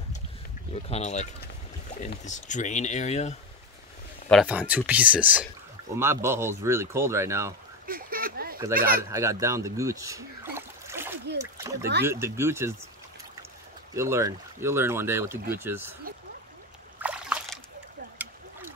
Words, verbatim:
We were kind of like in this drain area, but I found two pieces. Well, my butthole's really cold right now because I got I got down the gooch. What's the gooch? The, the, go the gooch is. You'll learn. You'll learn one day what the gooch is.